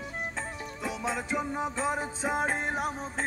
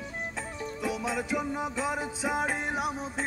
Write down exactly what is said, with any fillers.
তোমার জন্য ঘর ছাড়িলাম।